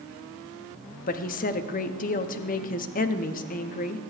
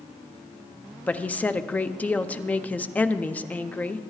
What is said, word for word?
but he said a great deal to make his enemies angry.